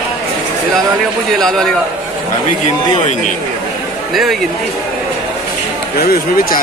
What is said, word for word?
लाल वाले का पूछिए, लाल वाले का। अभी गिनती होगी, नहीं हुई गिनती, इसमें भी चार